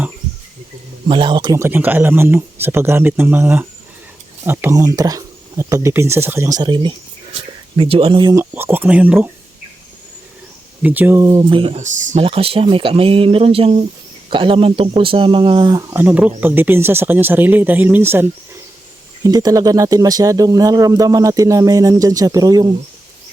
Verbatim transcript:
malawak yung kanyang kaalaman, no, sa paggamit ng mga uh, pangontra at pagdepensa sa kanyang sarili. Medyo ano yung wakwak na yun, bro. Medyo may malakas, malakas siya, may may meron siyang kaalaman tungkol sa mga ano, bro, pagdepensa sa kanyang sarili, dahil minsan hindi talaga natin masyadong nararamdaman natin na may nandyan siya, pero yung